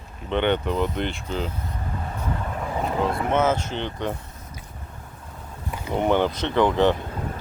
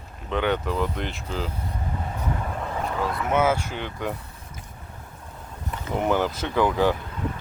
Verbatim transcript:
берете водичкою, розмачуєте. Ну, у мене пшикалка